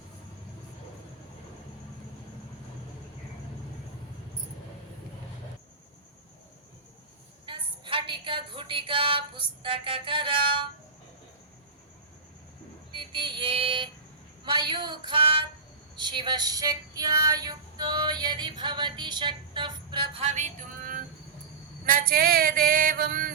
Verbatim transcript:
स्फटिका घुटिका पुस्तककरा द्वितीये मयूखात् शिवशक्त्या युक्तो यदि भवति शक्तः प्रभवितुं न चेदेवं